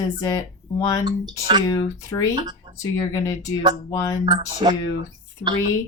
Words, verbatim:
Is it one, two, three? So you're going to do one, two, three.